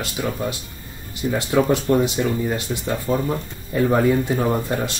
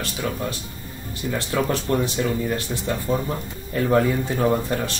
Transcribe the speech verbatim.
las tropas. Si las tropas pueden ser unidas de esta forma, el valiente no avanzará solo.